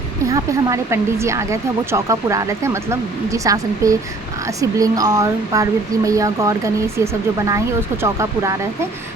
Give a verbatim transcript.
यहाँ पे हमारे पंडित जी आ गए थे, वो चौका पुरा रहे थे, मतलब जिस आसन पे शिवलिंग और पार्वती मैया, गौर, गणेश ये सब जो बनाएंगे उसको चौका पुरा रहे थे।